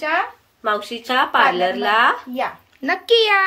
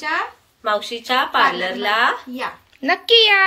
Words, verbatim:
मावशीच्या पार्लरला या, नक्की या.